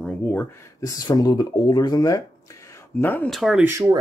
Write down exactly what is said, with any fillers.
War. This is from a little bit older than that. Not entirely sure